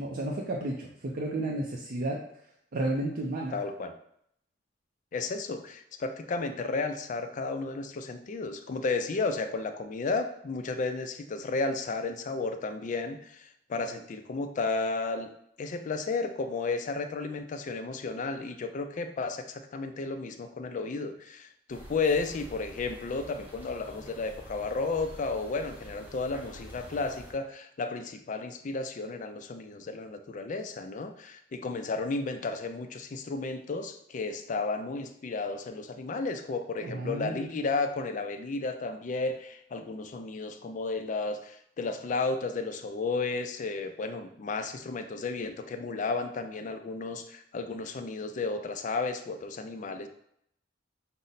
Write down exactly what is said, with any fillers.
O sea, no fue capricho, fue creo que una necesidad realmente humana. Tal cual. Es eso, es prácticamente realzar cada uno de nuestros sentidos. Como te decía, o sea, con la comida muchas veces necesitas realzar el sabor también para sentir como tal ese placer, como esa retroalimentación emocional. Y yo creo que pasa exactamente lo mismo con el oído. Tú puedes, y por ejemplo, también cuando hablamos de la época barroca o bueno, en general toda la música clásica, la principal inspiración eran los sonidos de la naturaleza, ¿no? Y comenzaron a inventarse muchos instrumentos que estaban muy inspirados en los animales, como por ejemplo la Mm, lira, con el ave lira también, algunos sonidos como de las, de las flautas, de los oboes, eh, bueno, más instrumentos de viento que emulaban también algunos, algunos sonidos de otras aves u otros animales